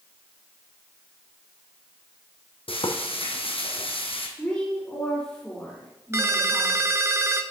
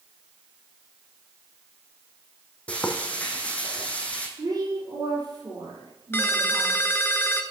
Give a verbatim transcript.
Three or four.